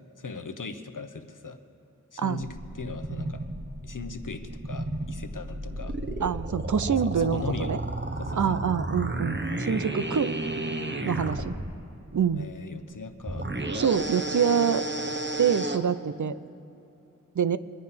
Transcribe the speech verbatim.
そういうの疎い人からするとさ、新宿っていうのはさ、なんか新宿駅とか伊勢丹とか、あ、その都心部のことね。ああ、うんうん、新宿区の話。うん。えー、四谷か。そう、四谷で育ってて、でね、